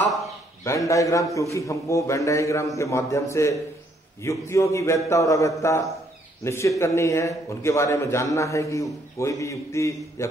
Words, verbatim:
आप Venn diagram, क्योंकि हमको वेन डायग्राम के माध्यम से युक्तियों की वैधता और अवैधता निश्चित करनी है, उनके बारे में जानना है कि कोई भी युक्ति या